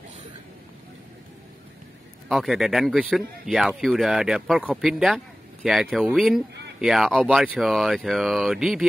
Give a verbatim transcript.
Okay, the done question. Yeah, few the the Porcopinda. Yeah, the wind. Yeah, about the the D P